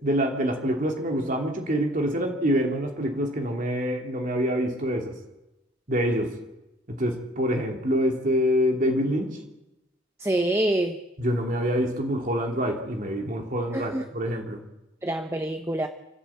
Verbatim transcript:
de, la, de las películas que me gustaban mucho, qué directores eran, y verme unas películas que no me, no me había visto de esas, de ellos. Entonces, por ejemplo, este David Lynch. Sí. Yo no me había visto Mulholland Drive y me vi Mulholland Drive, por ejemplo. Gran película.